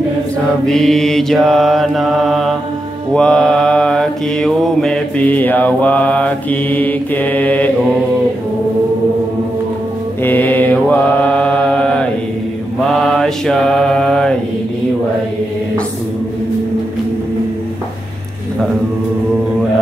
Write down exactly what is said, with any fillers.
za vijana wa kiume pia wa kike, ewai mashahidi wa Yesu.